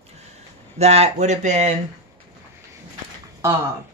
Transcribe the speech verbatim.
that would have been uh,